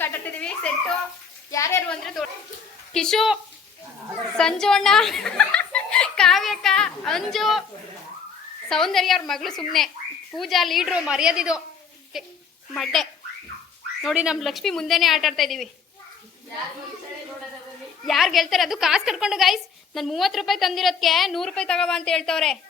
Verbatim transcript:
ಕಟ್ಟುತ್ತಿದೀವಿ set ಯಾರ್ಯಾರು ಅಂದ್ರೆ ಕಿಶು, ಸಂಜೋಣ್ಣ, ಕಾವ್ಯಕ್ಕ, ಅಂಜು, ಸೌಂದರ್ಯ ಅವ್ರ ಮಗಳು ಸುಮ್ಮನೆ, ಪೂಜಾ ಲೀಡ್ರು ಮರ್ಯಾದಿದು ಮಡ್ಡೆ ನೋಡಿ. ನಮ್ಮ ಲಕ್ಷ್ಮಿ ಮುಂದೆನೇ ಆಟ ಆಡ್ತಾ ಇದೀವಿ. ಯಾರು ಗೆಲ್ತಾರೆ ಅದು ಕಾಸು ಕಟ್ಕೊಂಡು ಗಾಯ್ಸ್. ನಾನು ಮೂವತ್ತು ರೂಪಾಯಿ ತಂದಿರೋದಕ್ಕೆ ನೂರು ರೂಪಾಯಿ ತಗೋಬ ಅಂತ ಹೇಳ್ತವ್ರೆ.